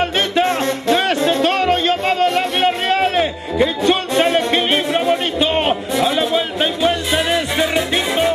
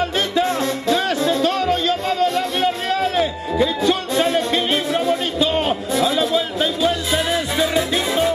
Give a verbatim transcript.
Maldita de este toro llamado el Águila Real, que chunta el equilibrio bonito a la vuelta y vuelta en este recinto.